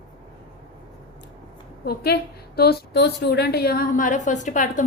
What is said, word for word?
okay, तो तो student यहाँ हमारा फर्स्ट पार्ट